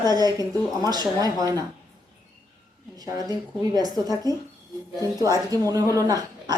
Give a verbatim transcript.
করা যায়, কিন্তু আমার সময় হয় না, সারাদিন খুবই ব্যস্ত থাকি। কিন্তু আজকে মনে হলো না